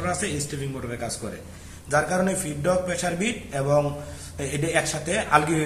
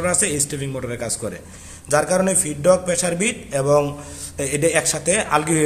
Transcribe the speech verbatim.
আছে স্টেপিং মোটরে কাজ করে, যার কারণে ফিড ডগ, প্রেসার বিট এবং এটা একসাথে আলগি